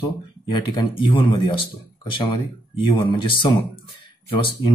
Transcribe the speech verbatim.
तो या ठिकाणी इव्हन मध्ये असतो. कशामध्ये? इव्हन म्हणजे सम किंवा